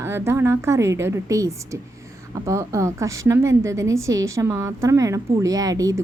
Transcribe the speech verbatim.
അതാണ് ആ കറിയുടെ ഒരു ടേസ്റ്റ്. അപ്പോൾ കഷ്ണം വെന്തതിന് ശേഷം മാത്രം വേണം പുളി ആഡ് ചെയ്ത്